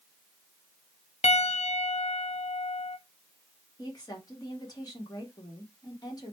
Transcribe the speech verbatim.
He accepted the invitation gratefully and entered